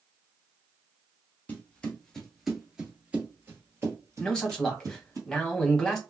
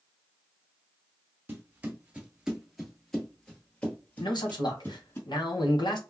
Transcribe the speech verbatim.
No such luck. Now, in glass